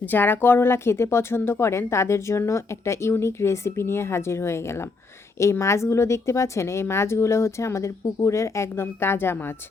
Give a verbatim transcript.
যারা করলা খেতে পছন্দ করেন তাদের জন্য একটা ইউনিক রেসিপি নিয়ে হাজির হয়ে গেলাম। এই মাছগুলো দেখতে পাচ্ছেন, এই মাছগুলো হচ্ছে আমাদের পুকুরের একদম তাজা মাছ।